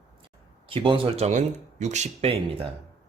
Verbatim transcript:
기본 설정은 육십 배입니다.